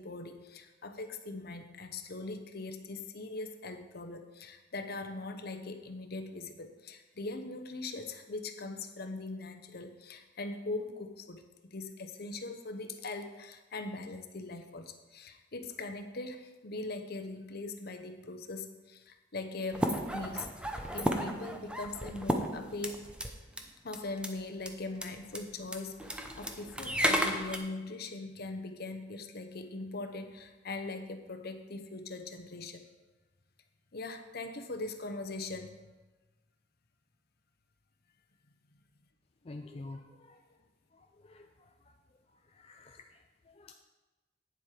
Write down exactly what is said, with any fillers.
body, affects the mind, and slowly creates a serious health problem that are not like a immediate visible. Real nutrition, which comes from the natural and home cooked food, it is essential for the health and balance the life also. It's connected be like a replaced by the process like a meals. If people becomes a more aware of a meal like a mindful choice of the food quality and nutrition can begin it's like a important and like a protect the future generation. Yeah, thank you for this conversation. Thank you.